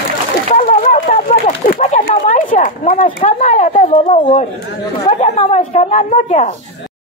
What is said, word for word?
Ipaja na maisha, na maisha na ya te lolo wori. Ipaja na maisha na no kya.